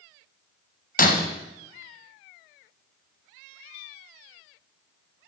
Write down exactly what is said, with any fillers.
(no speech)